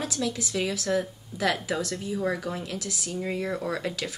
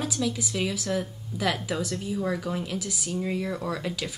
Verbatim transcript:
I wanted to make this video so that those of you who are going into senior year or a different